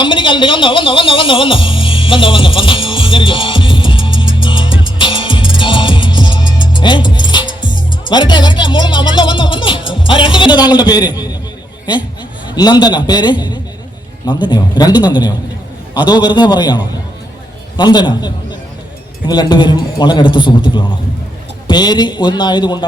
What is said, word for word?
കമ്പനിക്കാരുണ്ട്. വന്നോ വന്നോ വന്നോ വന്നോ വന്നോ വന്നോ വന്നോ വന്നോ ശരിക്കോ ഏ വരട്ടെ വരട്ടെ മോള് വന്നോ വന്നോ വന്നോ. ആ രണ്ടുപേരുടെ താങ്കളുടെ പേര് ഏ നന്ദന. പേര് നന്ദനയോ? രണ്ട് നന്ദനയോ? അതോ വെറുതെ പറയാണോ? നന്ദന. നിങ്ങൾ രണ്ടുപേരും വളരെ അടുത്ത സുഹൃത്തുക്കളാണോ? പേര് ഒന്നായതുകൊണ്ടാണ്